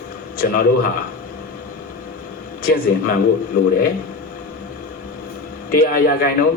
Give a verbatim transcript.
ကျွန်တော်တို့ဟာကျင့်စဉ်မှန်ဖို့လိုတယ်တရားရာခိုင်နှုန်း